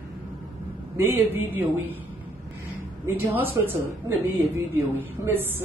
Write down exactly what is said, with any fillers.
Me a video we. Me the hospital. Me a video we. Miss.